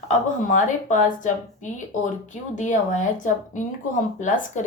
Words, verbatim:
अब हमारे पास जब पी और क्यू दिया हुआ है, जब इनको हम प्लस करें